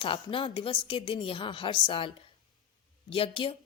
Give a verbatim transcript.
स्थापना दिवस के दिन यहाँ हर साल यज्ञ